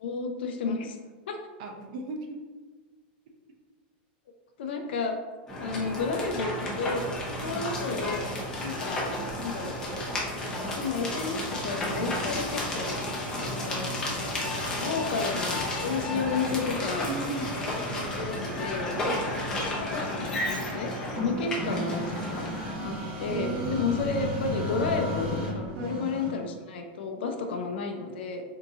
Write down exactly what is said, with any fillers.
ぼーっとしてます。あ、となんか、あの、ドライブって、ドライブって、なんだろう、今やってる人がめっちゃしてきて、午後から美味しいお店とか、で、おまけみたいなのがあって、でもそれやっぱりドライブ、車レンタルしないとバスとかもないので、